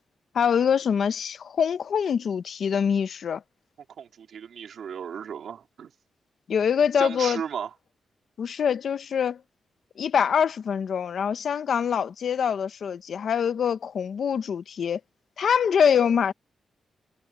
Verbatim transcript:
还有一个什么轰控主题的密室，空控主题的密室又是什么？有一个叫僵做尸吗？不是，就是一百二十分钟，然后香港老街道的设计，还有一个恐怖主题，他们这有马